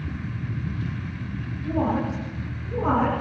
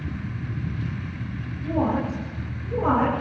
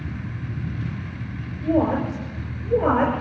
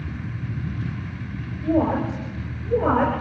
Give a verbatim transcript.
What? What?